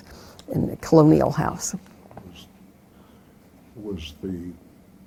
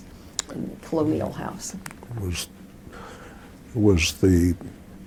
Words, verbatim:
in the Colonial House. Was was the